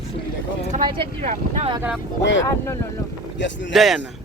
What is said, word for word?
Kama ite dirham. Now I got ah no no no. Diana.